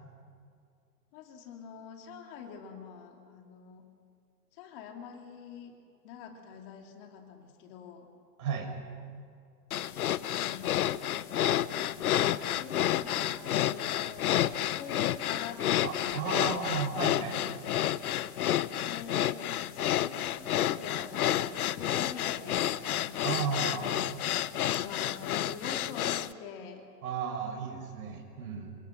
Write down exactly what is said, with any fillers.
まずその、上海ではまあ、あの、上海あんまり長く滞在しなかったんですけど、はい。数週間ぐらいで一回上がってきたんですけああ、はいど、はい。で、それまでは別にああ、あの、あの、仕事をして、ああ、いいですね。うん。